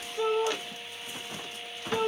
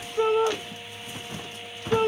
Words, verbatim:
(no speech)